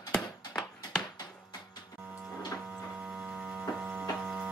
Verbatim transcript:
(no speech)